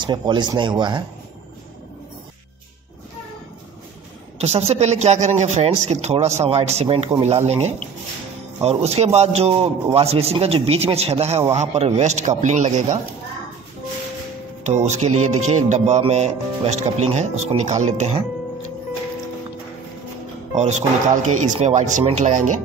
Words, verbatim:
इसमें पॉलिश नहीं हुआ है। तो सबसे पहले क्या करेंगे फ्रेंड्स कि थोड़ा सा वाइट सीमेंट को मिला लेंगे और उसके बाद जो वॉश बेसिन का जो बीच में छेदा है वहाँ पर वेस्ट कपलिंग लगेगा। तो उसके लिए देखिए एक डब्बा में वेस्ट कपलिंग है, उसको निकाल लेते हैं और उसको निकाल के इसमें वाइट सीमेंट लगाएंगे।